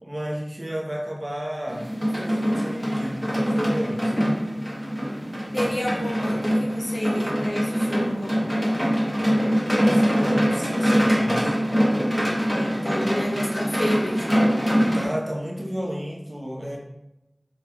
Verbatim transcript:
Mas a gente vai acabar. Teria algum comando que você iria para esse jogo? Então o negócio tá feio mesmo. Tá, tá muito violento. É